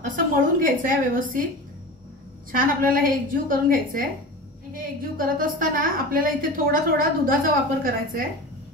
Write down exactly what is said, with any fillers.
असं मळून घ्यायचं आहे व्यवस्थित. छान आपल्याला हे एकजीव करून घ्यायचं आहे. हे एकजीव करत असताना आपल्याला इथे थोडा थोडा दुधाचा वापर करायचा आहे.